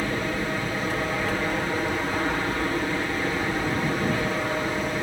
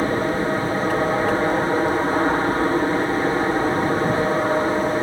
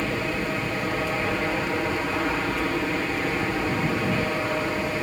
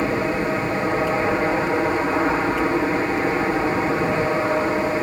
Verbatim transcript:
(no speech)